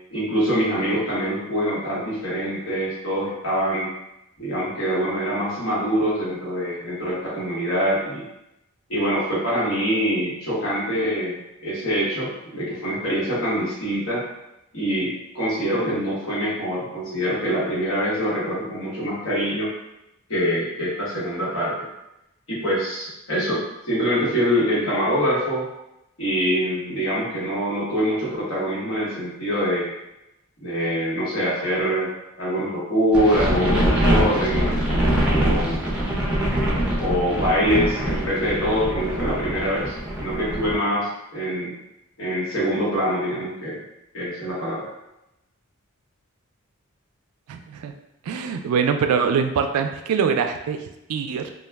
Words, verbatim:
Incluso mis amigos también los pude notar diferentes, todos estaban, digamos que de alguna manera más maduros dentro de, dentro de esta comunidad. Y, y bueno, fue para mí chocante ese hecho de que fue una experiencia tan distinta y considero que no fue mejor, considero que la primera vez lo recuerdo con mucho más cariño que, que esta segunda parte. Y pues eso, simplemente fui el, el camarógrafo y digamos que no, no tuve mucho protagonismo en el sentido de, de no sé, hacer algunas locuras o, o bailes enfrente de todos como fue la primera vez, sino que estuve más en, en segundo plano, digamos que, que esa es la palabra. Bueno, pero lo importante es que lograste ir